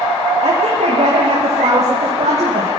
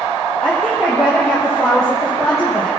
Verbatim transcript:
I think I'd rather have the flowers at the front of it.